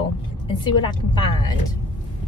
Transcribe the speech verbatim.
and see what I can find.